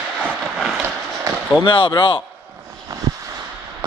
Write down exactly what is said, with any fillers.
Sånn, ja, bra.